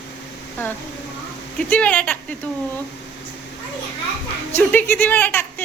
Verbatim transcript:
किती वेळा टाकते तू? छुटी किती वेळा टाकते?